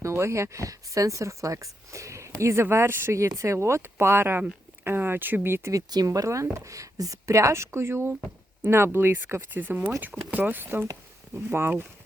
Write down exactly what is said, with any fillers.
технологія SensorFlex. І завершує цей лот пара е, чобіт від Timberland з пряжкою на блискавці замочку. Просто вау!